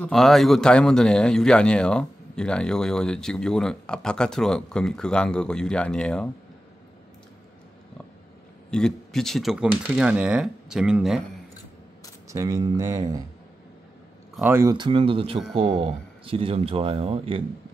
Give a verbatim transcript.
아, 이거 다이아몬드네. 유리 아니에요. 유리 아니. 요거 요거 지금 요거는 바깥으로 그, 그거 한 거고 유리 아니에요. 이게 빛이 조금 특이하네. 재밌네. 네. 재밌네. 아, 이거 투명도도 좋고 질이 좀 좋아요. 이게